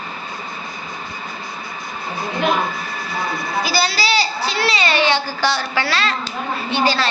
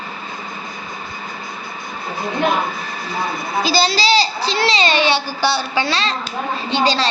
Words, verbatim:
இது வந்து சின்ன ஏரியாவுக்கு கவர் பண்ண. இதை நான்